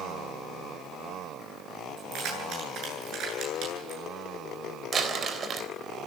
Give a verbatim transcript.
(no speech)